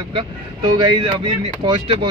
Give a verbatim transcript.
तो गाइज अभी पहुँचते